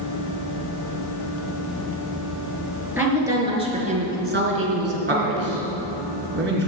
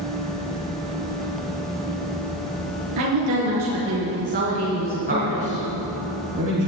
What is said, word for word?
I've been done much better with consolidating using Okay. folders. Let me